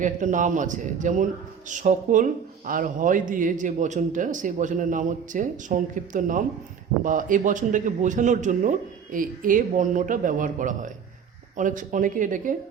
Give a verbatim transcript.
একটা নাম আছে, যেমন সকল আর হয় দিয়ে যে বচনটা, সেই বচনের নাম হচ্ছে সংক্ষিপ্ত নাম, বা এই বচনটাকে বোঝানোর জন্য এই এ বর্ণটা ব্যবহার করা হয়। অনেক অনেকে এটাকে